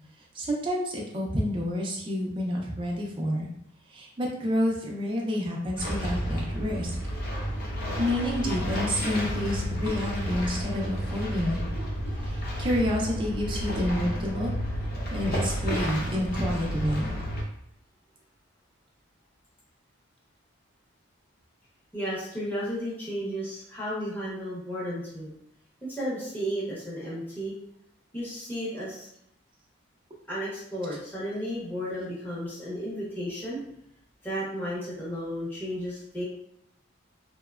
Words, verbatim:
Sometimes it opens doors you were not ready for, but growth rarely happens without that risk. Meaning deepens when you face reality instead of avoiding it. Curiosity gives you the nerve to look, and it's brave in a quiet way. Yes, curiosity changes how you handle boredom too. Instead of seeing it as an empty, you see it as unexplored. Suddenly, boredom becomes an invitation. That mindset alone changes